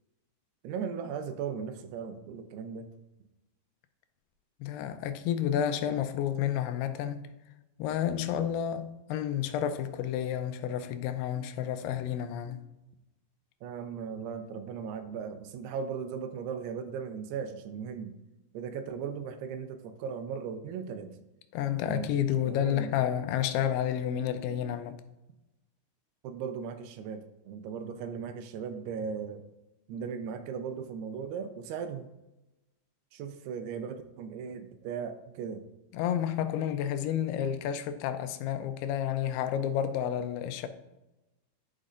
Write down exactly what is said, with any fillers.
انما إن الواحد عايز يطور من نفسه فعلا وكل الكلام ده. ده أكيد، وده شيء مفروغ منه عامة. وإن شاء الله نشرف الكلية ونشرف الجامعة ونشرف أهلينا معانا. يا عم والله انت ربنا معاك بقى، بس انت حاول برضه تظبط موضوع الغيابات ده، ما تنساش عشان مهم. في دكاترة برضه محتاج ان انت تفكرها مرة واثنين وثلاثة. ده أكيد، مش وده اللي مهم. احنا هنشتغل عليه اليومين الجايين عامة. خد برضه معاك الشباب، يعني انت برضه خلي معاك الشباب آه، اندمج معاك كده برضه في الموضوع ده وساعدهم. شوف غياباتهم ايه بتاع كده. اه، ما احنا كنا مجهزين الكشف بتاع الأسماء وكده، يعني هعرضه برضه على الشقة.